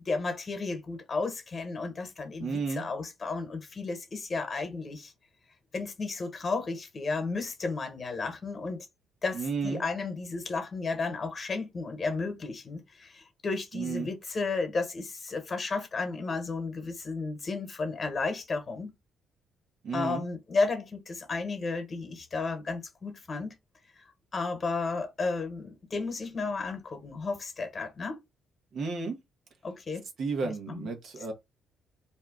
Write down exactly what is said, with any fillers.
der Materie gut auskennen und das dann in Witze Mhm. ausbauen und vieles ist ja eigentlich wenn's nicht so traurig wäre, müsste man ja lachen und dass die Mhm. einem dieses Lachen ja dann auch schenken und ermöglichen durch diese Mhm. Witze, das ist verschafft einem immer so 'n gewissen Sinn von Erleichterung. Mhm. Ähm, ja, da gibt es einige, die ich da ganz gut fand, aber, ähm, den muss ich mir mal angucken. Hofstadter, ne? Mhm. Okay, werde ich Steven machen. mit, S äh